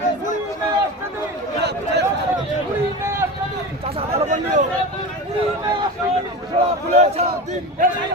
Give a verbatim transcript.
চাচা ভালো বললিও